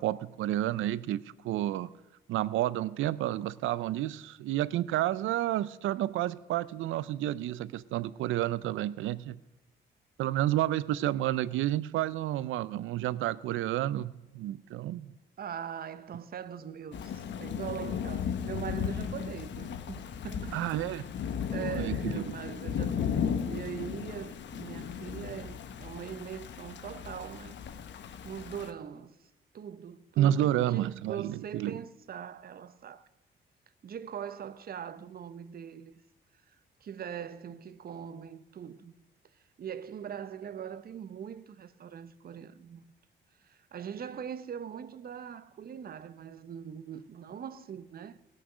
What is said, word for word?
pop coreana aí, que ficou na moda há um tempo, elas gostavam disso. E aqui em casa se tornou quase que parte do nosso dia a dia, essa questão do coreano também, que a gente, pelo menos uma vez por semana aqui, a gente faz um, uma, um jantar coreano, então... Ah, então você é dos meus. É igual aqui, meu marido é japonês. Ah, é? É, aí, que... meu marido é japonês. E aí, minha filha é uma imersão total nos doramas. Tudo. tudo. Nos doramas. Se você que... pensar, ela sabe. De qual é salteado o nome deles, o que vestem, o que comem, tudo. E aqui em Brasília agora tem muito restaurante coreano. A gente já conhecia muito da culinária, mas não assim, né?